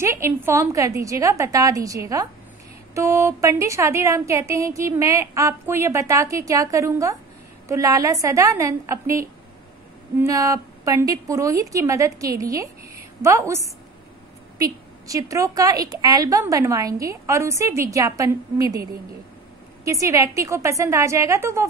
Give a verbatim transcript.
Inform कर दीजिएगा, बता दीजिएगा। तो पंडित शादीराम कहते हैं कि मैं आपको ये बता के क्या करूंगा। तो लाला सदानंद अपने पंडित पुरोहित की मदद के लिए वह उस चित्रों का एक एल्बम बनवाएंगे और उसे विज्ञापन में दे देंगे। किसी व्यक्ति को पसंद आ जाएगा तो वो